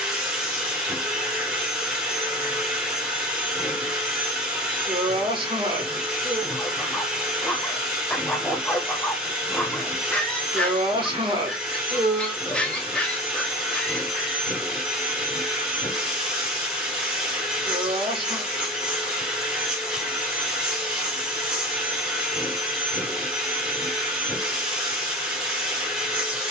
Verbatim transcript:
(no speech)